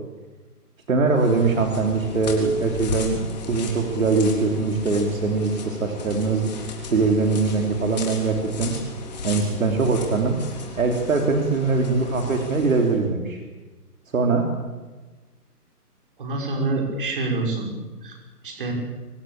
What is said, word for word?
İşte merhaba demiş hanımefendi, işte gerçekten bugün çok güzel gözüküyorsunuz, işte elbiseniz, işte saçlarınız, işte gözlerinizin rengi falan, ben gerçekten yani sizden çok hoşlandım. Eğer isterseniz sizinle bir gün bir kahve içmeye gidebiliriz demiş. Sonra? Ondan sonra şöyle olsun, işte